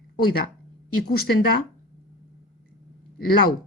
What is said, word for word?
Hoi da, ikusten da lau